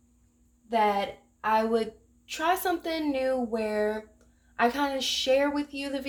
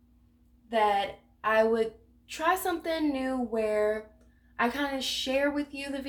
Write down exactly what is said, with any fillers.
that I would try something new where I kind of share with you the